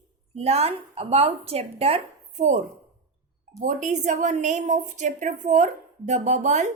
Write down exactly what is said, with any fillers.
learn about chapter four. What is our name of chapter four? The bubble